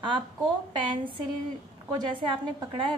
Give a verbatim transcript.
आपको पेंसिल को जैसे आपने पकड़ा है